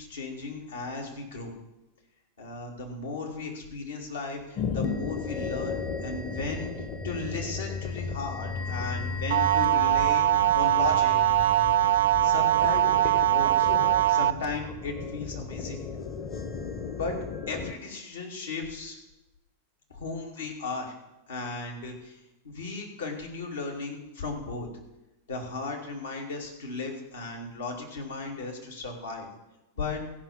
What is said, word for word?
changing as we grow. Uh, the more we experience life, the more we learn, and when to listen to the heart and when to rely on logic. Sometimes it also, sometimes it feels amazing, but every decision shapes whom we are, and we continue learning from both. The heart reminds us to live, and logic reminds us to survive. But